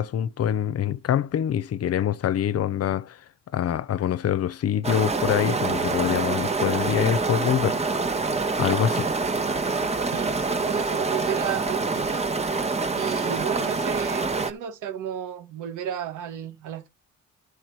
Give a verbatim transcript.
asunto en, en camping y si queremos salir onda a, a conocer otros sitios por ahí, como que podríamos después del día y después volver. Algo así. Volver a, y igual me estoy entendiendo, o sea, como volver a, al- a las